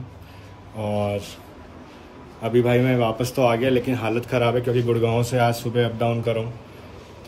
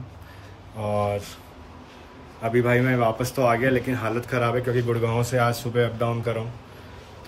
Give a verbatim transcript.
और अभी भाई मैं वापस तो आ गया, लेकिन हालत ख़राब है क्योंकि गुड़गांव से आज सुबह अप डाउन कर रहा हूँ।